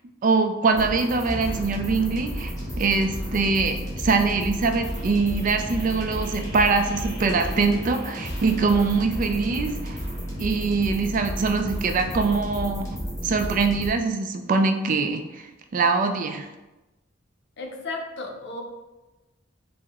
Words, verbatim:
O cuando había ido a ver al señor Bingley, este, sale Elizabeth y Darcy luego luego se para así súper atento y como muy feliz y Elizabeth solo se queda como sorprendida si se supone que la odia. Exacto, o